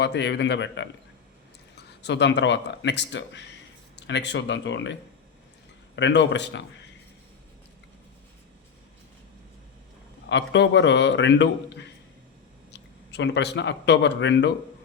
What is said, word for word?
తర్వాత ఏ విధంగా పెట్టాలి. సో దాని తర్వాత నెక్స్ట్ నెక్స్ట్ చూద్దాం. చూడండి రెండవ ప్రశ్న, అక్టోబర్ రెండు చూడండి ప్రశ్న అక్టోబర్ రెండు